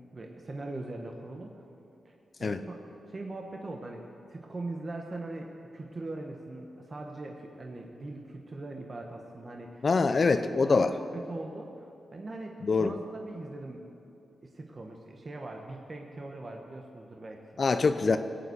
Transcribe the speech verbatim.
böyle senaryo üzerine kurulu. Evet. Şey muhabbeti oldu hani sitcom izlersen hani kültürü öğrenirsin. Sadece hani dil kültürden ibaret aslında hani. Ha evet o da var. Muhabbeti oldu. Ben de hani doğru. Bir izledim sitcom işte şey var Big Bang Theory var biliyorsunuzdur belki. Aa çok güzel.